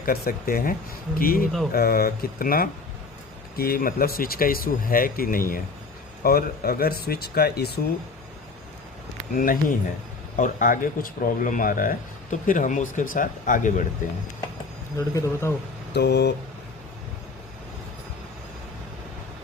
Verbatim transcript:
कर सकते हैं कि आ, कितना कि मतलब स्विच का इशू है कि नहीं है। और अगर स्विच का इशू नहीं है और आगे कुछ प्रॉब्लम आ रहा है तो फिर हम उसके साथ आगे बढ़ते हैं। जोड़ के तो बताओ। तो